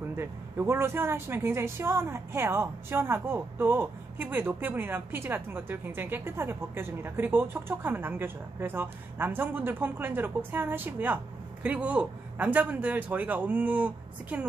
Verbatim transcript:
분들 이걸로 세안하시면 굉장히 시원해요. 시원하고 또 피부에 노폐물이나 피지 같은 것들을 굉장히 깨끗하게 벗겨줍니다. 그리고 촉촉함은 남겨줘요. 그래서 남성분들 폼 클렌저로 꼭 세안하시고요. 그리고 남자분들 저희가 업무 스킨